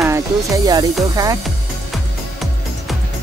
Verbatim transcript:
À, chú sẽ giờ đi chỗ khác.